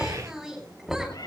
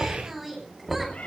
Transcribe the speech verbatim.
Come on.